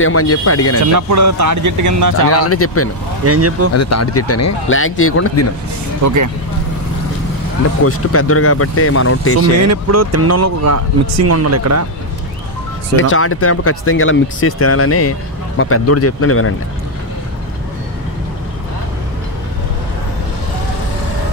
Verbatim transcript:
ఏమని చెప్పి అడిగాను. చిన్నప్పుడు తాటి చెట్టు కింద ఆల్రెడీ చెప్పాను. ఏం చెప్పు? అదే తాటి చెట్టు అని లాగ్ చేయకుండా తిను. ఓకే అంటే ఫస్ట్ పెద్దడు కాబట్టి మనం మెయిన్ ఇప్పుడు తినడంలో ఒక మిక్సింగ్ ఉండాలి ఇక్కడ. సో చాట్ తినప్పుడు ఖచ్చితంగా ఇలా మిక్స్ చేసి తినాలని మా పెద్దోడు చెప్తున్నాడు, వినండి.